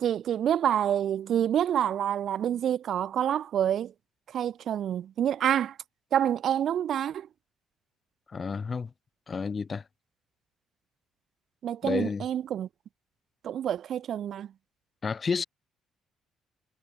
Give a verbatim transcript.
chị chị biết bài chị biết là là là Binz có collab với K-Trần hình như à cho mình em đúng không ta? À không, à, gì ta? Bài cho mình Đây, em cùng cũng với K-Trần mà. à, Fish.